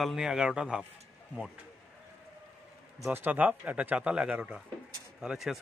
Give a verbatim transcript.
চাতাল নিয়ে এগারোটা ধাপ, মোট দশটা ধাপ, একটা চাতাল এগারোটা, তাহলে ছেষট্টি